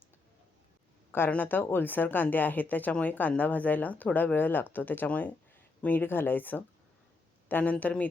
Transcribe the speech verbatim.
कारण आता ओलसर कांदे आहेत त्याच्यामुळे कांदा भाजायला थोडा वेळ लागतो, त्याच्यामुळे मीठ घालायचं. त्यानंतर मी